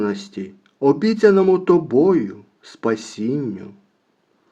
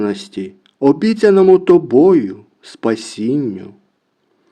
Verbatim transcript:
обітяному тобою спасінню.